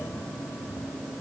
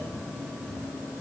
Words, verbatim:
(no speech)